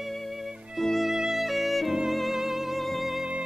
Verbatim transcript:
(no speech)